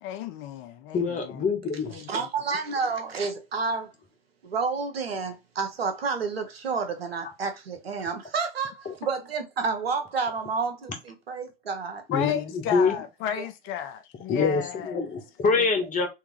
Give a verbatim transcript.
Amen. Well, Amen. we can. All I know is I rolled in. I saw I probably looked shorter than I actually am. But then I walked out on my own two feet. Praise God. Praise God. Praise God. Yes. Yes. Praying, John.